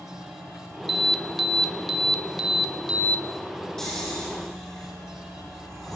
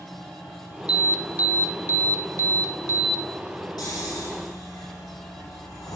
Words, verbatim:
(no speech)